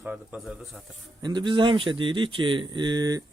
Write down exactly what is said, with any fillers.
Pazarda satır. İndi biz həmişə deyirik ki, e,